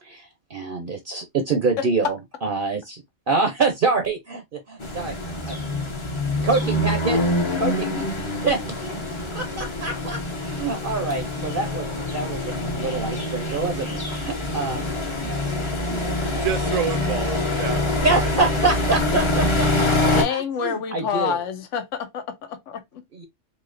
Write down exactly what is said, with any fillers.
and it's it's a good deal. Uh, it's uh, sorry, sorry, coaching packet, coaching. All right, so that was that was a little icebreaker, wasn't it? Uh, Just throwing balls down. Dang, where we I pause.